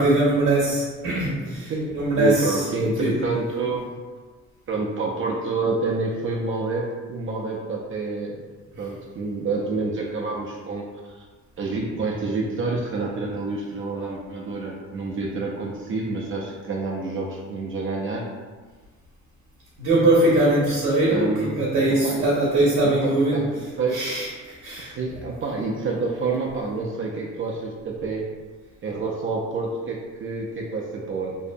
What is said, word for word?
Lumdes, Lumdes. Entretanto, pronto, para o Porto até nem foi uma má época, uma má época até, pronto, imediatamente acabámos com, as, vi- com estas vitórias, se calhar ter ali o Estrela da Amadora não devia ter acontecido, mas acho que ganhámos os jogos que tínhamos a ganhar. Deu para ficar em terceiro, que até isso, até isso estava em dúvida. Sim, opá, e de certa forma, pá, não sei o que é que tu achas que até em relação ao Porto, o que é que, o que é que vai ser para o ano?